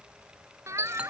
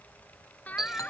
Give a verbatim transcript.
(no speech)